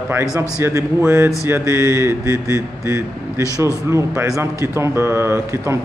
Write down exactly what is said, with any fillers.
Par exemple, s'il y a des brouettes, s'il y a des, des, des, des, des choses lourdes, par exemple, qui tombent, euh, qui tombent